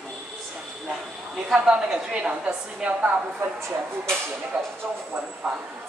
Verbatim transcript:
你看到那个越南的寺庙，大部分全部都写那个中文繁体